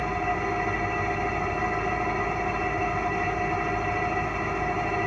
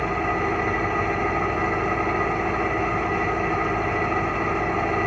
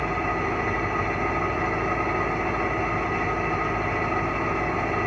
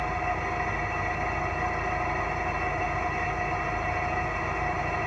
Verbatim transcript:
(no speech)